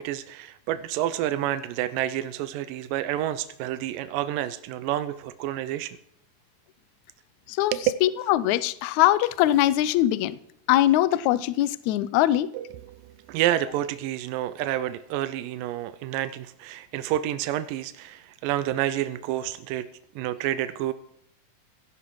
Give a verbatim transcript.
It is, but it's also a reminder that Nigerian societies were advanced, wealthy, and organized, you know, long before colonization. So, speaking of which, how did colonization begin? I know the Portuguese came early. Yeah, the Portuguese, you know, arrived early, you know, in nineteen in fourteen seventies along the Nigerian coast. They, you know, traded goods